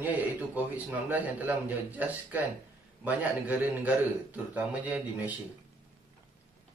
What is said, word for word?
Iaitu COVID sembilan belas yang telah menjejaskan banyak negara-negara, terutamanya di Malaysia.